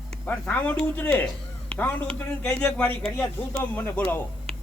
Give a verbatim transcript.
પણ સાઉન્ડ ઉતરે સાઉન્ડ ઉતરીને કહી દે કે મારી ઘડિયાળ શું તો મને બોલાવો